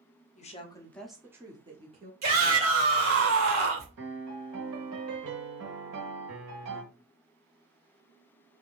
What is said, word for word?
You shall confess the truth that you killed... Get off!